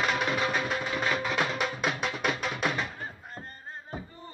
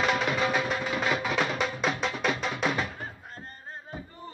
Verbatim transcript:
(no speech)